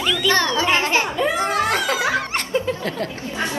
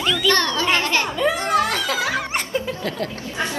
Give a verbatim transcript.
ติ้วติ้วโอเคโอเค